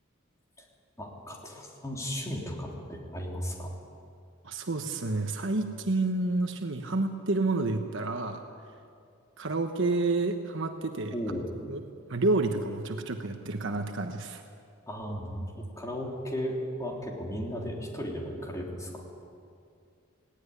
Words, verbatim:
あ、カツオさん趣味とかってありますか？あ、そうっすね。最近の趣味、ハマってるもので言ったら、カラオケハマっておて、あと、おー。まあ料理とかもちょくちょくやってるかなって感じです。ああ、なるほど。カラオケは結構みんなで一人でも行かれるんですか？